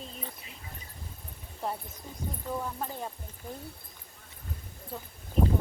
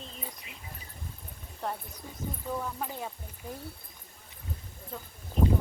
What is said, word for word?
તો આજે શું શું જોવા મળે આપણે જઈ જો